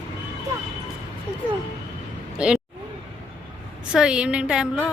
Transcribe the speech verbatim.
so evening టైంలో